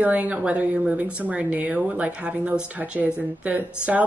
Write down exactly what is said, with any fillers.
feeling whether you're moving somewhere new, like having those touches and the style